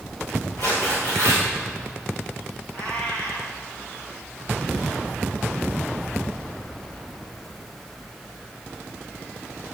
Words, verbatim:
(no speech)